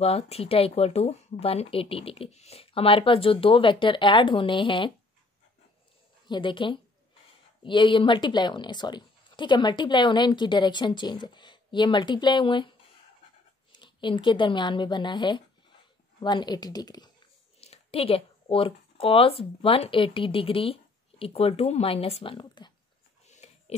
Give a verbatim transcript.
वह theta equal to one eighty degree. हमारे पास जो दो वेक्टर ऐड होने हैं, ये देखें, ये ये मल्टीप्लाई होने हैं, सॉरी, ठीक है, मल्टीप्लाई होने हैं, इनकी डायरेक्शन चेंज है। ये मल्टीप्लाई हुए, इनके दरमियान में बना है वन एटी डिग्री, ठीक है, और cos one eighty degree equal to minus one होता है।